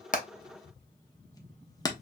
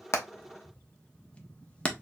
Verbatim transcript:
(no speech)